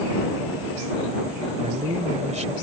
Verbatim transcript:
Only membership